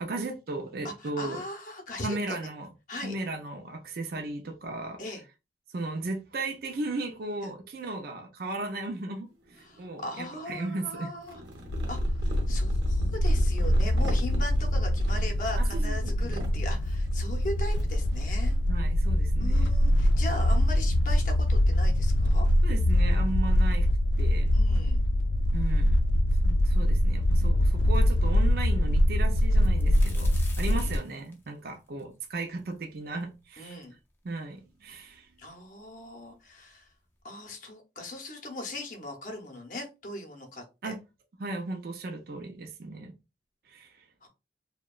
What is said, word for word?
ガジェット、えっあ、と、ああ、ガカメジェットね。ラの、カメはい。ラのアクセサリーとか、ええ。その絶対的にこう、機能が変わらないものをやっぱ買います。ああ、あ、そうですよね。もう品番とかが決まればあ、必そうそうそう。ず来るっていう、あ、そういうタイプですね。はい、そうですうね。ーん。じゃあ、あんまり失敗したことってないですか？そうですね、あんまないくて、うん。うん。そそうですね。やっぱそ、そこはちょっとオンラインのリテラシーじゃないですけど、ありますようん。ね。なんかこう、使い方的な。うん。はい。ああ、ああ、そうか。そうするともう製品もわかるものね。どういうものかっあ、て。はい、本当おっしゃる通りですね。